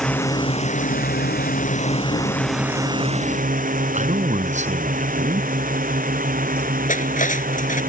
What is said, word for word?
Allons, monsieur, oui?